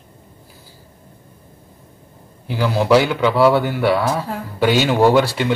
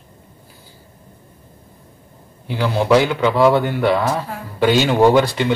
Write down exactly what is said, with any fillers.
ಈಗ ಮೊಬೈಲ್ ಪ್ರಭಾವದಿಂದ brain over stimulate